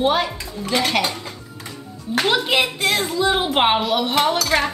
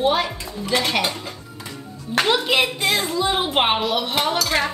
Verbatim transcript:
What the heck? Look at this little bottle of holographic